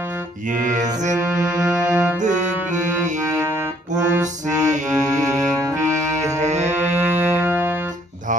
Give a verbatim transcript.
ये जिंदगी उसी की है।